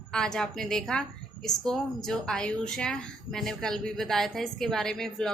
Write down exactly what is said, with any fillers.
आज आपने देखा इसको, जो आयुष है, मैंने कल भी बताया था इसके बारे में व्लॉग